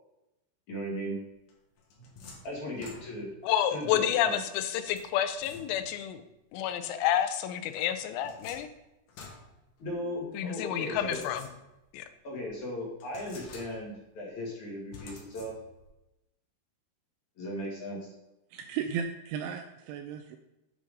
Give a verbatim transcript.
You know what I mean? I just want to get to. Well, to well, do you have a specific question that you wanted to ask so we could answer that, maybe? No. So you can see where you're coming from. Yeah. Okay, so I understand that history repeats itself. Does that make sense? Can, can I say this?